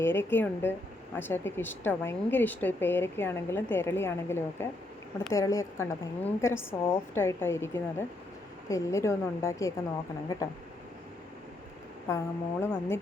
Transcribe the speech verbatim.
പേരക്കയുണ്ട്. ആശാത്തിക്ക് ഇഷ്ടമാണ്, ഭയങ്കര ഇഷ്ടം. പേരക്കയാണെങ്കിലും തെരളിയാണെങ്കിലും ഒക്കെ. നമ്മുടെ തെരളിയൊക്കെ കണ്ടോ ഭയങ്കര സോഫ്റ്റായിട്ടാണ് ഇരിക്കുന്നത്. അപ്പോൾ എല്ലാവരും ഒന്ന് ഉണ്ടാക്കിയൊക്കെ നോക്കണം കേട്ടോ. മോള് വന്നിട്ട്